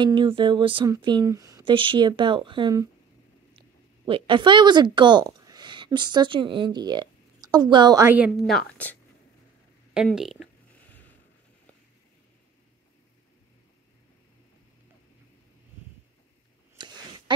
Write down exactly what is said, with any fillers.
I knew there was something fishy about him. Wait, I thought it was a gull. I'm such an idiot. Oh, well, I am not. Ending.